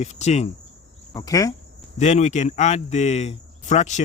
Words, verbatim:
fifteen. Okay, then we can add the fraction